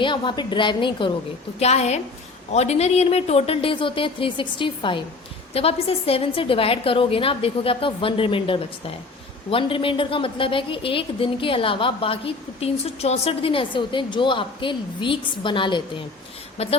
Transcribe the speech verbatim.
वहाँ पे ड्राइव नहीं करोगे। तो क्या है, ऑर्डिनरी ईयर में टोटल डेज होते हैं थ्री सिक्सटी फाइव। जब आप इसे सेवन से डिवाइड करोगे ना, आप देखोगे आपका वन रिमाइंडर बचता है। वन रिमाइंडर का मतलब है कि एक दिन के अलावा बाकी तीन सौ चौसठ दिन ऐसे होते हैं जो आपके वीक्स बना लेते हैं। मतलब